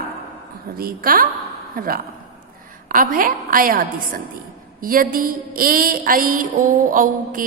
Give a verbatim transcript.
री का रा। अब है अयादि संधि। यदि ए, ऐ, ओ, औ के